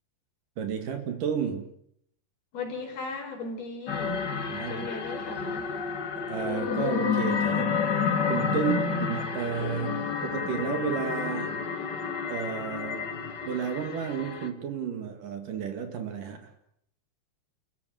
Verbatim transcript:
สวัสดีครับคุณตุ้มสวัสดีค่ะคุณดีครับเป็นไงบ้างคะเอ่อก็โอเคครับคุณตุ้มเอ่อปกติแล้วเวลาเอ่อเวลาว่างๆนี่คุณตุ้มเอ่อส่วนใหญ่แล้วทำอะไรฮะ